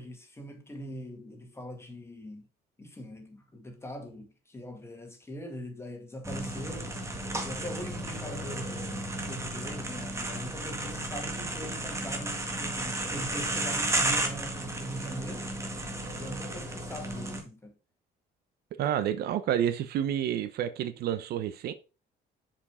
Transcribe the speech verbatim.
Esse filme é porque ele, ele fala de... Enfim, ele, o deputado, que óbvio é à esquerda, ele, ele desapareceu. E até hoje o cara dele, né? Então ele sabe que foi um candidato que ele fez chegar no Rio de Janeiro. E é uma coisa que sabe disso, cara. Ah, legal, cara. E esse filme foi aquele que lançou recém?